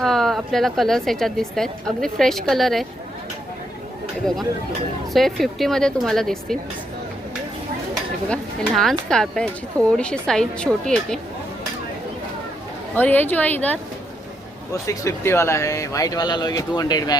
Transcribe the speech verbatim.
आपल्याला कलर्स याच्यात दिसत आहेत, अगदी फ्रेश कलर आहेत हे बघा. सो हे फिफ्टीमध्ये तुम्हाला दिसतील हे बघा. हे लहान स्कार्फ है, याची थोड़ी सी साइज छोटी है. और ये जो है इधर वो सिक्स फिफ्टी वाला है, वाइट वाला लोगे टू हंड्रेड में.